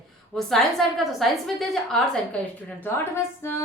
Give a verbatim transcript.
वो science side का तो साइंस में तेज है, आर्ट साइड का स्टूडेंट तो आर्ट में